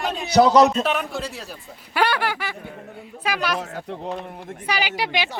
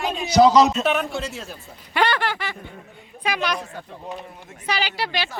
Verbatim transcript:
সকল করে দিয়ে যান স্যার। স্যার একটা ব্যাট